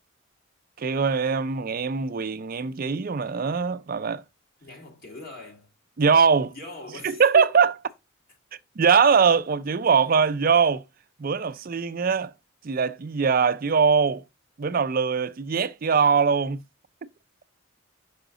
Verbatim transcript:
Kêu em nghe em quyền nghe em chí luôn nữa là là Nhắn một chữ thôi. vô. Vô. Nhớ là một chữ một là vô. Bữa nào xuyên á thì là chữ giờ chữ ô, bữa nào lười là chữ z chữ o luôn.